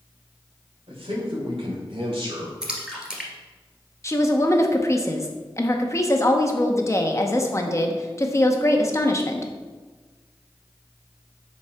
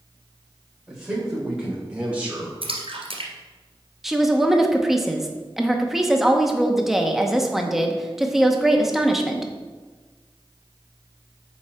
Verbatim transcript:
I think that we can answer. She was a woman of caprices, and her caprices always ruled the day, as this one did, to Theo's great astonishment.